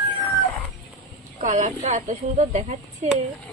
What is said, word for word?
কালারটা এত সুন্দর দেখাচ্ছে।